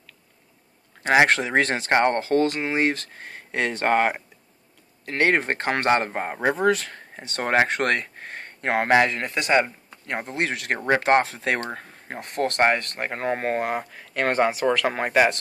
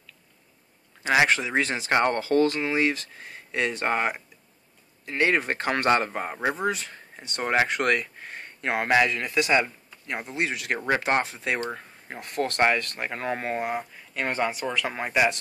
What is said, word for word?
And actually, the reason it's got all the holes in the leaves is uh, native. It comes out of uh, rivers, and so it actually, you know, imagine if this had, you know, the leaves would just get ripped off if they were, you know, full size like a normal uh, Amazon store or something like that. So